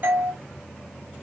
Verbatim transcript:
(no speech)